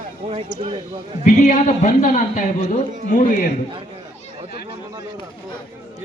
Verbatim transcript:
ಬಿಗಿಯಾದ ಬಂಧನ ಅಂತ ಹೇಳ್ಬೋದು. ಮೂರು ಎರಡು